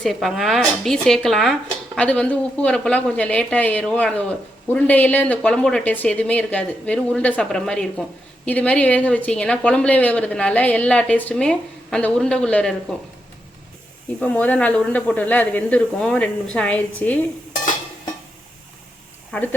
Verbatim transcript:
சேர்ப்பாங்க, அப்படியும் சேர்க்கலாம். அது வந்து உப்பு வரப்பெல்லாம் கொஞ்சம் லேட்டாக ஏறும். அந்த உருண்டையில் இந்த குழம்போட டேஸ்ட் எதுவுமே இருக்காது, வெறும் உருண்டை சாப்பிட்ற மாதிரி இருக்கும். இது மாதிரி வேக வச்சிங்கன்னா குழம்புலே வேகிறதுனால எல்லா டேஸ்ட்டுமே அந்த உருண்டைக்குள்ளே இருக்கும். இப்போ முதல் நாள் உருண்டை போட்டதில் அது வெந்திருக்கும், ரெண்டு நிமிஷம் ஆயிடுச்சு. அடுத்த